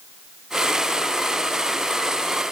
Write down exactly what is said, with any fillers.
(no speech)